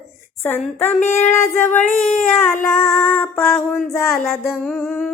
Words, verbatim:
संत मेळा जवळी आला, पाहून झाला दंग.